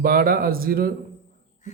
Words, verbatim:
बारह और जीरो